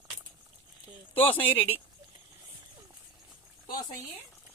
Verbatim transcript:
தோசையும் ரெடி. தோசையும்